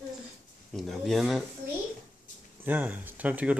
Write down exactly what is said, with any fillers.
You know, Vienna. Sleep? Yeah, it's time to go to